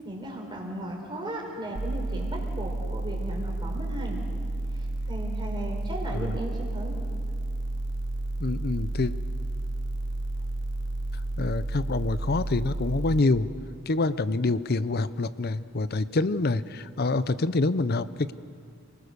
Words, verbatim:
Những cái hoạt động ngoại khóa á, là cái điều kiện bắt buộc của việc nhận học bổng đó thầy. Thầy thầy thầy check lại giùm em xem thử. Ừ, ừ, thì uh, cái học đồng ngoại khóa thì nó cũng không quá nhiều. Cái quan trọng những điều kiện về học lực này, về tài chính này. Ở, ở tài chính thì nếu mình học cái